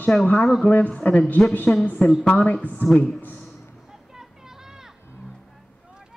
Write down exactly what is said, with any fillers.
show hieroglyphs an Egyptian symphonic suite.